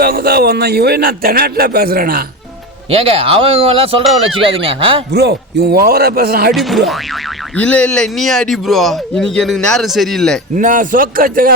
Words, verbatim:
தான் வந்தான். இவன் நான் தென்னாட்டில் பேசுகிறானா? ஏங்க அவங்க எல்லாம் சொல்கிறவங்க வச்சுக்காதீங்க. ப்ரோ இவன் ஓவராக பேசுகிறான். அடி ப்ரோ. இல்லை இல்லை நீ அடி ப்ரோ. இன்னைக்கு எனக்கு நேரம் சரியில்லை. நான் சொக்க